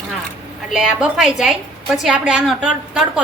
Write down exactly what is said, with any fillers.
હા એટલે આ બફાઈ જાય પછી આપણે આનો તડકો